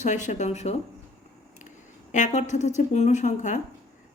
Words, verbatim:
ছয় শতাংশ। এক অর্থাৎ হচ্ছে পূর্ণ সংখ্যা,